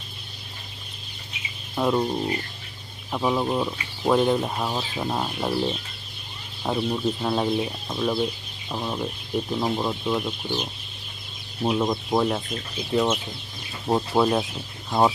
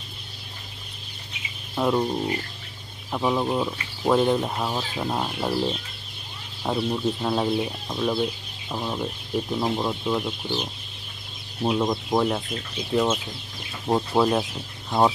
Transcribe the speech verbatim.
আৰু আপোনালোকৰ পোৱালি লাগিলে হাঁহৰ চানা লাগিলে আৰু মুৰ্গী চানা লাগিলে আপোনালোকে আপোনালোকে এইটো নম্বৰত যোগাযোগ কৰিব। মোৰ লগত পোৱালি আছে, এতিয়াও আছে, বহুত পোৱালি আছে হাঁহৰ